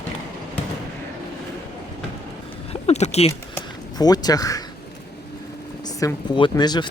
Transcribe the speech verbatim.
Ось такий потяг симпотний,